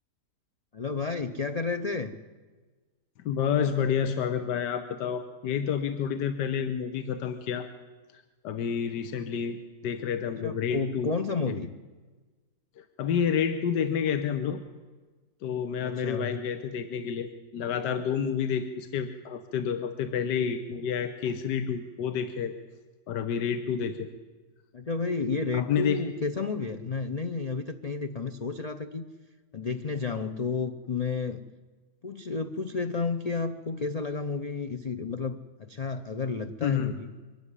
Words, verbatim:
Hello भाई, क्या कर रहे थे? बस बढ़िया स्वागत भाई। आप बताओ। यही तो अभी थोड़ी देर पहले एक मूवी खत्म किया। अभी रिसेंटली देख रहे थे हम अच्छा, लोग को, रेड टू। कौन सा मूवी? अभी ये रेड टू देखने गए थे हम लोग। तो मैं और मेरे अच्छा। वाइफ गए थे देखने के लिए। लगातार दो मूवी देख इसके हफ्ते दो हफ्ते पहले ही मूवी आया केसरी टू, वो देखे। और अभी रेड टू देखे। अच्छा भाई, ये रेड आपने टू देख कैसा मूवी है? नहीं नहीं नहीं, अभी तक नहीं देखा। मैं सोच रहा था कि देखने जाऊं तो मैं पूछ पूछ लेता हूं कि आपको कैसा लगा मूवी। इसी मतलब अच्छा अगर लगता है हम्म मूवी